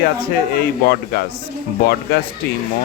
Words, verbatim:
আছে এই বট গাছ। বট গাছটি